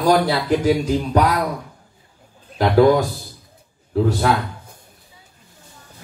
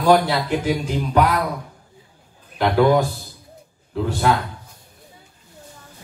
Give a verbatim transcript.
ngon nyakitin timpal dados dosa